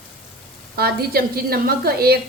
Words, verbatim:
आधी चमची नमक, एक